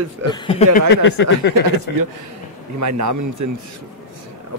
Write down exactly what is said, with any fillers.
viel mehr rein als, als wir. Ich meine, Namen sind